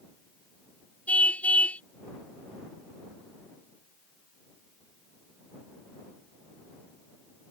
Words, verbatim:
(no speech)